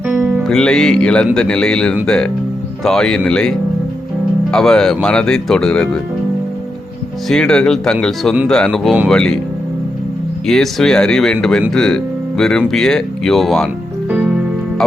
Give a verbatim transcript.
பிள்ளையை இழந்த நிலையிலிருந்த தாயின் நிலை அவ மனதை தொடுகிறது. சீடர்கள் தங்கள் சொந்த அனுபவம் வழி இயேசுவை அறிய வேண்டும் என்று விரும்பிய யோவான்